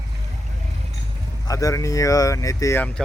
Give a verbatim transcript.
आदरणीय नेते आमच्या